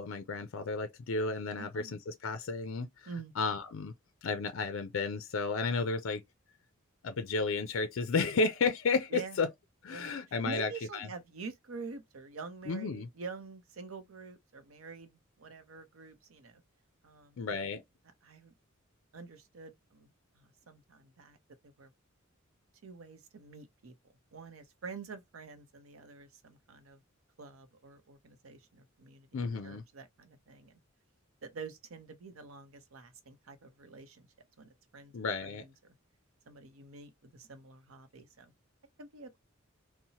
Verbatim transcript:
what my grandfather liked to do. And then ever since his passing, mm. um, I've n- I haven't been. So, and I know there's like a bajillion churches there. Yeah. So I might Maybe actually find... have youth groups or young married, mm. young single groups or married whatever groups, you know. Um, right. I, I understood from uh, some time back that there were two ways to meet people. One is friends of friends, and the other is some kind of club or organization or community, mm-hmm. church, that kind of thing. And that those tend to be the longest lasting type of relationships when it's friends of right. friends or somebody you meet with a similar hobby. So that can be a